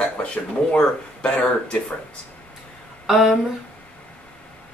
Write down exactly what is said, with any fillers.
that question. More, better, different. Um...